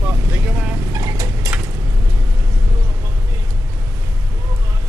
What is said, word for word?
Thank you, ma'am.